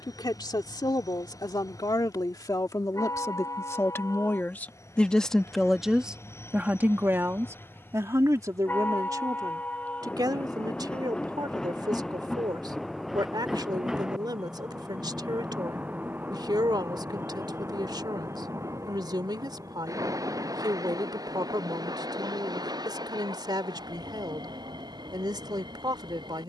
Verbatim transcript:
to catch such syllables as unguardedly fell from the lips of the consulting warriors. Their distant villages, their hunting grounds, and hundreds of their women and children, together with the material part of their physical force, were actually within the limits of the French territory. The Huron was content with the assurance, and resuming his pipe, he awaited the proper moment to move. This cunning savage beheld, and instantly profited by